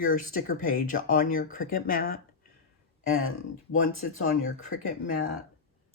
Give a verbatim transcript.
your sticker page on your Cricut mat. And once it's on your Cricut mat,